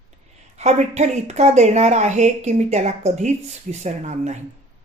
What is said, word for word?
हा विठ्ठल इतका देणारा आहे की मी त्याला कधीच विसरणार नाही.